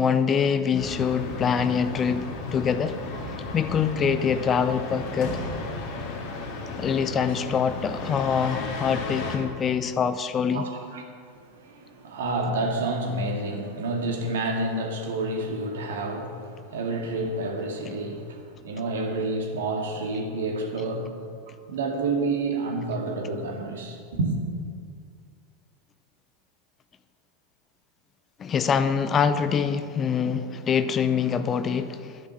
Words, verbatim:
One day we should plan a trip together. We could create a travel bucket list and start uh, uh, taking place off slowly. Ah, that sounds amazing. You know, just imagine that stories we would have. Every trip, every city, you know, every small street we explore. That will be unforgettable memories. Yes, I'm already mm, daydreaming about it.